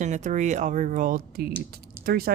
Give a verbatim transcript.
and a three, I'll reroll the three sided